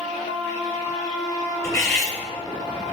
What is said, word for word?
(no speech)